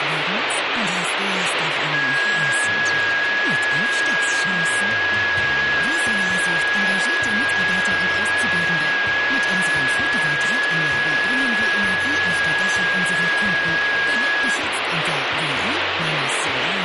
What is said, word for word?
Und das erst auf einen heißen Tag mit Aufstiegschancen. Dieser Jahr sucht engagierte Mitarbeiter und Auszubildende. Mit unseren Photovoltaikanlagen bringen wir Energie auf die Dächer unserer Kunden. Bewirbt dich jetzt unter w w w punkt solar